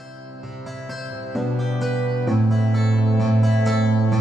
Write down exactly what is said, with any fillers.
(no speech)